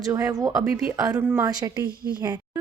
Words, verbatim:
जो है वो अभी भी अरुणिमा शेट्टी ही हैं।